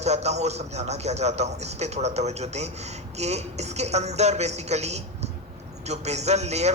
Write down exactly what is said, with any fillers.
चाहता हूँ और समझाना क्या चाहता हूँ, इस पे थोड़ा तवज्जो दें कि इसके अंदर बेसिकली जो बेजल लेयर